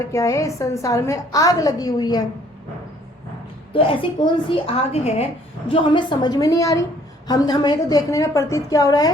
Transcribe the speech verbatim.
क्या है, इस संसार में आग लगी हुई है। तो ऐसी कौन सी आग है जो हमें समझ में नहीं आ रही? हम हमें तो देखने में प्रतीत क्या हो रहा है